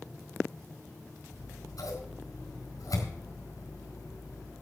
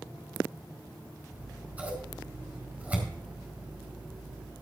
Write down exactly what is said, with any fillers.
(no speech)